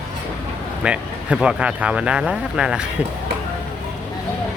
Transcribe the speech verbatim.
แม่พ่อข้าถามมันน่ารักน่ารัก